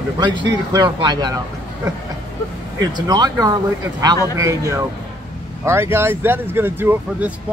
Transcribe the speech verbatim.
I just need to clarify that up. It's not garlic, it's jalapeno. All right, guys, that is going to do it for this